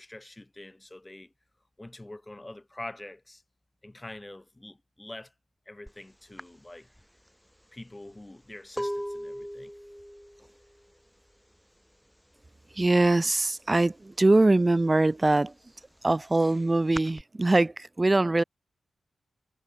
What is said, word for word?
stretched too thin. So they went to work on other projects and kind of l- left everything to like people who their assistants and everything. Yes, I do remember that awful movie. Like we don't really